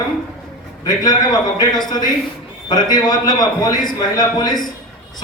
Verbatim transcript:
Regular గా మాకు update వస్తుంది. ప్రతి వార్డులో మా పోలీస్, మహిళా పోలీస్